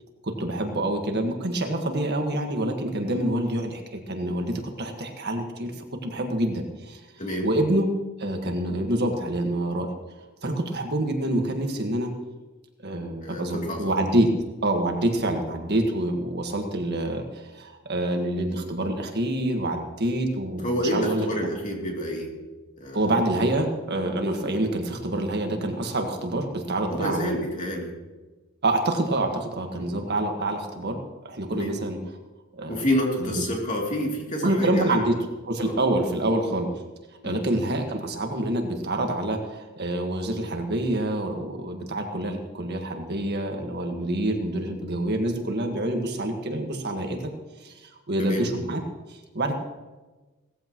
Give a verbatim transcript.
كنت باحبه أوي كده، ما كانش علاقة بيّا أوي يعني، ولكن كان دايمًا والدي يقعد يحكي كان والدتي كانت تقعد تحكي عنه كتير، فكنت باحبه جدًا. تمام. وابنه آآ كان ابنه ضابط حاليًا رائد، فأنا كنت باحبهم جدًا وكان نفسي إن أنا آآ آآ أبقى زيهم، تطلع ضابط. وعدّيت، آه وعدّيت فعلًا، عدّيت و ووصلت ل آآ للاختبار الأخير وعدّيت هو إيه ومش عاوز أقول لك الاختبار الأخير بيبقى إيه؟ هو بعد آآ الهيئة آآ أنا في أيامي كان في اختبار الهيئة ده كان أصعب اختبار بتتعرض بقى وما على زال ال بيتهيأ لي. آه أعتقد آه، أعتقد آه، كان نظام أعلى أعلى اختبار، إحنا كنا تمام. مثلًا وفي آآ نقطة بنخش الثقة، في في كذا كل الكلام ده حاجة أنا يعني. عدّيته، وفي الأول، في الأول خالص، لكن الهيئة كان أصعبهم لإنّك بتتعرض على آآ وزير الحربية وبتاع الكلية الكلية الحربية اللي هو المدير، مدير الحرب الجوية، الناس دي كلّها بيقعدوا يبصوا عليك كده، يبصوا على هيئتك تمام. ويدردشوا معاك، وبعد